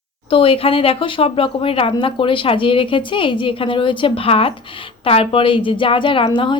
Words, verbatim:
তো এখানে দেখো সব রকমের রান্না করে সাজিয়ে রেখেছে। এই যে এখানে রয়েছে ভাত, তারপরে এই যে যা যা রান্না হয়